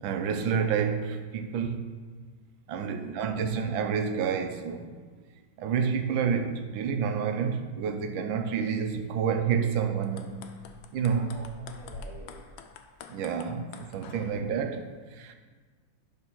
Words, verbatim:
uh, wrestler type people. I'm not just an average guy, so average people are really non-violent because they cannot really just go and hit someone. You know, yeah, so something like that.